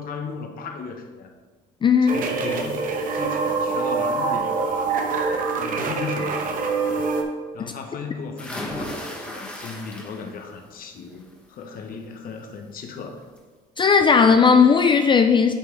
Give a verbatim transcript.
他用了八个月时间，嗯哼。才从基础学到了日语的呃基础。然后他分给我分享的理由，感觉很奇，很很厉害，很很奇特。真的假的吗？母语水平